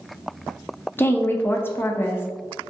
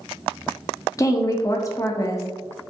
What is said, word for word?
Jane reports progress.